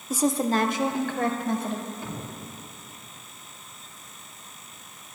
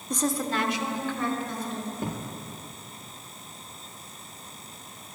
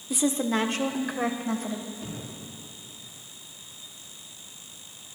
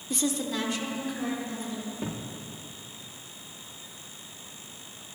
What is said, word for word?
This is the natural and correct method.